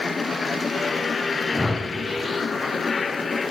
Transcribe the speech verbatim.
(no speech)